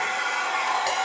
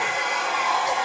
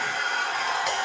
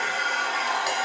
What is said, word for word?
(no speech)